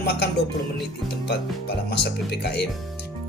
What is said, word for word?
makan dua puluh menit di tempat pada masa P P K M.